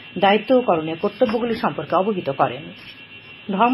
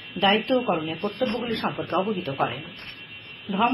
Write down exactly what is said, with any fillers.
দায়িত্ব ও করণীয় কর্তব্যগুলি সম্পর্কে অবহিত করেন। ধর্ম